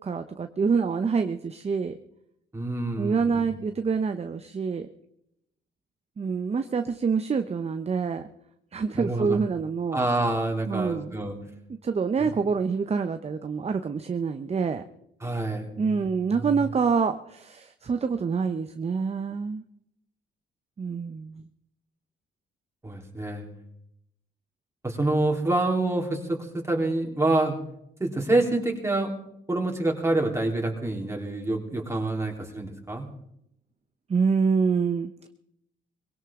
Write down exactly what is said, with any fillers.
からとかっていうのはないですし、うー言わないん。言ってくれないだろうし、うん、まして私無宗教なんで、なんとなくなるほど。そういう風なのも、ああ、なんか、そうん、の、ちょっとね、心に響かなかったりとかもあるかもしれないんで、はい。うん、なかなうん。かそういったことないですね。うん。そうですね。ま、その不安を払拭するためには、ちょっと精神的な心持ちが変わればだいぶ楽になるよ予感は何かするんですか？うーん。